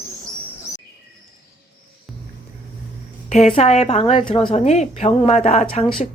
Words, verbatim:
대사의 방을 들어서니 벽마다 장식